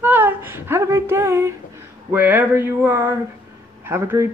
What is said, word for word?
Bye. Have a great day. Wherever you are, have a great